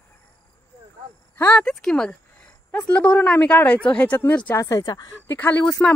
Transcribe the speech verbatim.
हा तेच की मग तसलं भरून आम्ही काढायचो. ह्याच्यात मिरच्या असायच्या ती खाली उस्मा